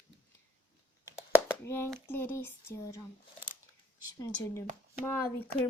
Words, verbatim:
Renkleri istiyorum. Şimdi mavi, kırmızı